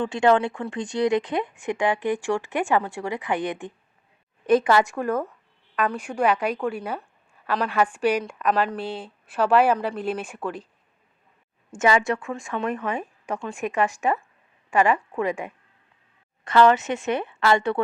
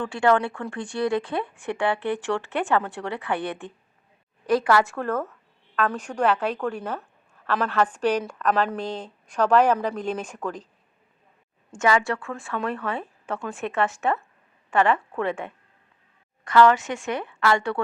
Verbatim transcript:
রুটিটা অনেকক্ষণ ভিজিয়ে রেখে সেটাকে চটকে চামচে করে খাইয়ে দিই। এই কাজগুলো আমি শুধু একাই করি না, আমার হাজব্যান্ড, আমার মেয়ে সবাই আমরা মিলেমিশে করি। যার যখন সময় হয় তখন সে কাজটা তারা করে দেয়। খাওয়ার শেষে আলতো করে